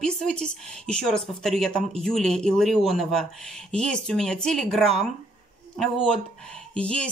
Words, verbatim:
Подписывайтесь. Еще раз повторю, я там Юлия Илларионова. Есть у меня Телеграм. Вот. Есть